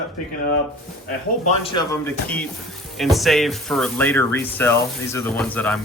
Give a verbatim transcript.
Picking up a whole bunch of them to keep and save for later resale. These are the ones that I'm